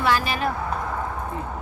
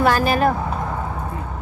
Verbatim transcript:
มาเนี่ยลูก